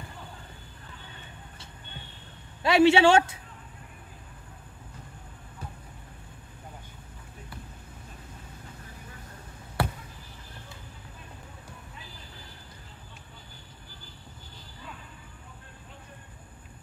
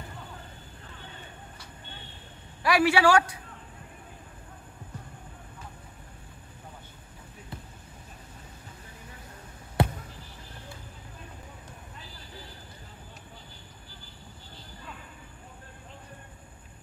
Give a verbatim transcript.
এই মিজান ওঠ